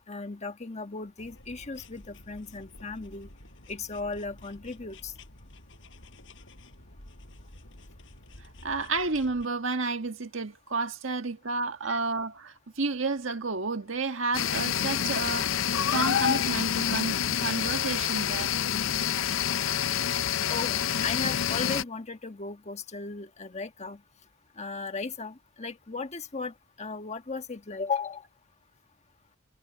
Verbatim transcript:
And talking about these issues with the friends and family, it's all uh, contributes. Uh, I remember when I visited Costa Rica uh, a few years ago, they have uh, such a strong commitment to con- conversation there. Oh, I have always wanted to go coastal uh, Rica, uh, Raisa. Like, what is what? Uh, what was it like?